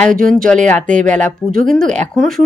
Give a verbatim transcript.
আয়োজন চলে রাতের বেলা, পুজো কিন্তু এখনো শুরু